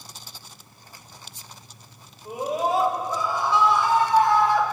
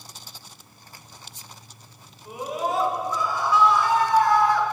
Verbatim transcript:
(no speech)